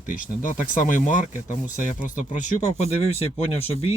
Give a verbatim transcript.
Да, так само і марки, там усе. Я просто прощупав, подивився і зрозумів, що бій